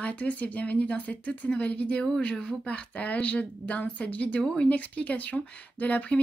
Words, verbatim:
Bonjour à tous et bienvenue dans cette toute nouvelle vidéo où je vous partage dans cette vidéo une explication de la première